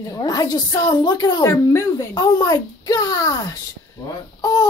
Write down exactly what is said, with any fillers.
Did it work? I just saw them. Look at them. They're moving. Oh my gosh. What? Oh.